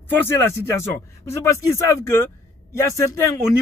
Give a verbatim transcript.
forcer la situation. C'est parce qu'ils savent que il y a certains au niveau